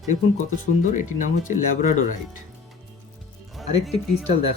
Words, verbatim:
দেখুন কত সুন্দর, এটির নাম হচ্ছে ল্যাব্রাডোরাইট। আরেকটি ক্রিস্টাল দেখা